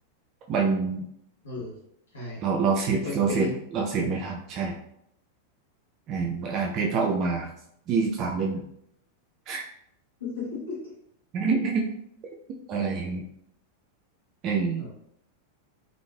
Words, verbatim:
มันเออใช่เราเราเสพเราเสพเราเสพไม่ทันใช่เออเหมือนอ่านเพจพระอุมายี่สิบสามเล่มอะไรอย่างงี้เออเออ